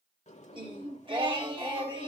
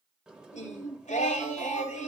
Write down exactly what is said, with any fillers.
(no speech)